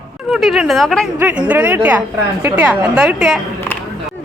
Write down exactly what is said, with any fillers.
കൂട്ടിയിട്ടുണ്ട്. നോക്കണേ ഇന്ദ്രന് കിട്ടിയാ കിട്ടിയാ എന്താ കിട്ടിയാ